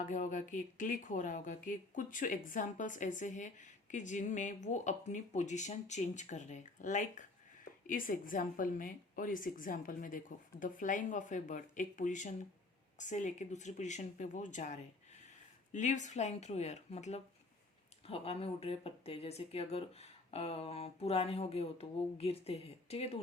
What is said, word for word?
आ गया होगा कि क्लिक हो रहा होगा कि कुछ एग्जाम्पल्स ऐसे हैं कि जिनमें वो अपनी पोजीशन चेंज कर रहे हैं। लाइक इस एग्जाम्पल में और इस एग्जाम्पल में देखो, the flying of A bird, एक पोजीशन से लेके दूसरी पोजीशन पे वो जा रहे हैं। लीव्स फ्लाइंग थ्रू एयर, मतलब हवा में उड़ रहे पत्ते, जैसे कि अगर आ, पुराने हो गए हो तो वो गिरते हैं, ठीक है। तो